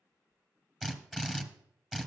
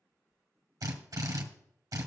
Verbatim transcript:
(no speech)